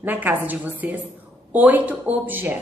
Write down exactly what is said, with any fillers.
na casa de vocês oito objetos.